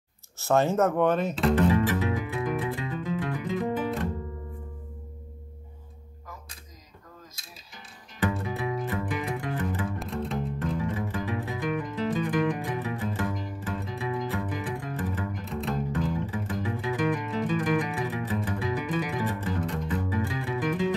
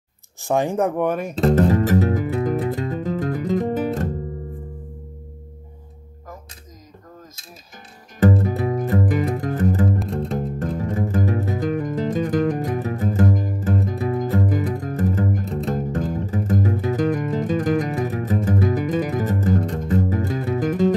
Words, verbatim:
Saindo agora, hein?